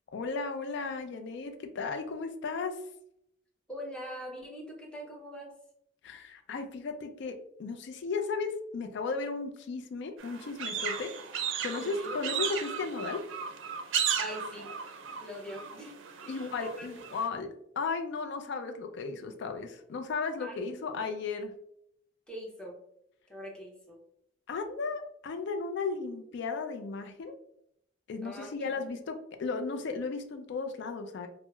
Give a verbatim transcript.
Hola, hola, Janet, ¿qué tal? ¿Cómo estás? Hola, bien, ¿y tú qué tal? ¿Cómo vas? Ay, fíjate que, no sé si ya sabes, me acabo de ver un chisme, un chismesote. ¿Conoces, conoces a Cristian Nodal? Ay, sí, lo odio. Igual, igual. Ay, no, no sabes lo que hizo esta vez. No sabes lo que Ay, hizo no. ayer. ¿Qué hizo? ¿Qué ahora qué hizo? Anda, anda en una limpiada de imagen. Eh, no sé si Ay, ya la has visto. Lo- no sé, lo he visto en todos lados.